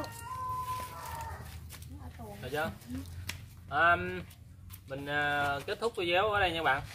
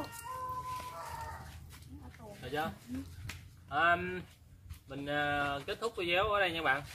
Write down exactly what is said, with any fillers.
Được chưa? À, mình uh, kết thúc video ở đây nha bạn.